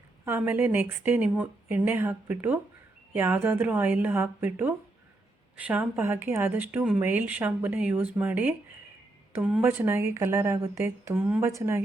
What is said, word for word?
ಆಮೇಲೆ next day ನೀವು ಎಣ್ಣೆ ಹಾಕಿಬಿಟ್ಟು ಯಾವುದಾದ್ರೂ ಆಯಿಲ್ ಹಾಕಿಬಿಟ್ಟು ಶಾಂಪು ಹಾಕಿ ಆದಷ್ಟು ಮೈಲ್ಡ್ ಶಾಂಪೂನೇ ಯೂಸ್ ಮಾಡಿ. ತುಂಬ ಚೆನ್ನಾಗಿ ಕಲರ್ ಆಗುತ್ತೆ, ತುಂಬ ಚೆನ್ನಾಗಿ